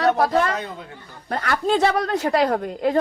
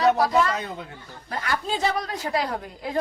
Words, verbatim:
কথা মানে আপনি যা বলবেন সেটাই হবে।